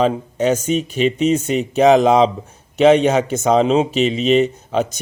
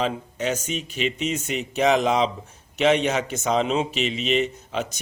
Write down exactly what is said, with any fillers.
ऐसी खेती से क्या लाभ? क्या यह किसानों के लिए अच्छी